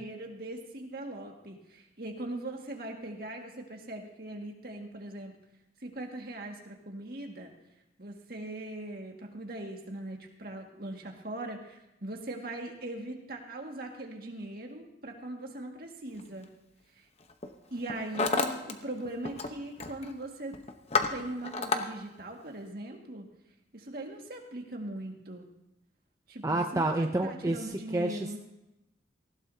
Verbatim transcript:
dinheiro desse envelope. E aí quando você vai pegar e você percebe que ali tem, por exemplo, cinquenta reais para comida, você, para comida extra, né, tipo para lanchar fora, você vai evitar usar aquele dinheiro para quando você não precisa. E aí o problema é que quando você tem uma conta digital, por exemplo, isso daí não se aplica muito. Tipo, ah, tá. Então esse cash,